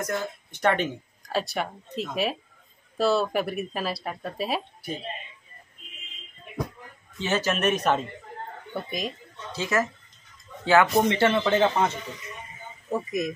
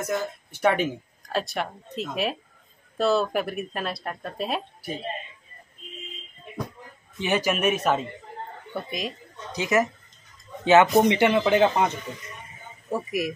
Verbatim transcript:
Starting है। अच्छा ठीक हाँ। है, तो फैब्रिक दिखाना स्टार्ट करते हैं। ठीक, यह है चंदेरी साड़ी। ओके ठीक है, ये आपको मीटर में पड़ेगा पाँच रुपये। ओके